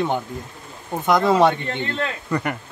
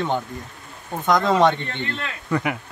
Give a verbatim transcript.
मार दिया और साथ में मार्केट की भी।